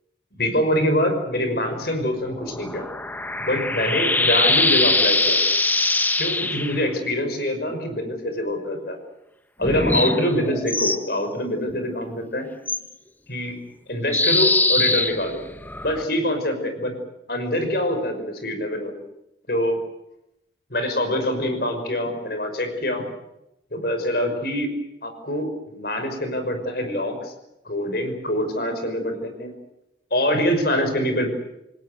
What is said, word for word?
BCom होने के बाद मेरे मैक्सिमम दोस्तों ने कुछ नहीं किया, बट मैंने रैंडमली जगह अप्लाई किया। क्यों? क्योंकि मुझे एक्सपीरियंस चाहिए था कि बिजनेस कैसे वर्क करता है। अगर आप आउटर ऑफ बिजनेस देखो तो आउटर ऑफ बिजनेस कैसे काम करता है कि इन्वेस्ट करो और रिटर्न निकालो, बस ये कॉन्सेप्ट है। बट अंदर क्या होता है बिजनेस यू नेवर नो। तो मैंने सॉफ्टवेयर कंपनी में काम किया, मैंने वहाँ चेक किया तो पता चला कि आपको मैनेज करना पड़ता है लॉग्स, कोडिंग, कोड्स मैनेज करने पड़ते हैं, ऑडियंस मैनेज करनी पड़ती है।